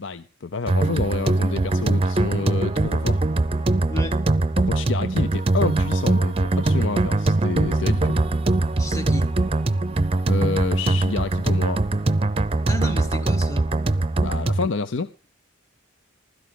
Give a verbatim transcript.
bah il peut pas faire grand chose en vrai, hein, des persos qui sont euh, trop forts. Ouais. Donc Shigaraki il était impuissant, absolument inverse, c'était ridicule. C'est qui? Euh, Shigaraki Tomura. Ah non mais c'était quoi ça? Bah à la fin de la dernière saison.